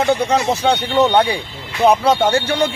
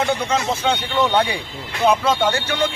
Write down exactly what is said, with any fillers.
দোকান বসা সেগুলো লাগে, তো আপনারা তাদের জন্য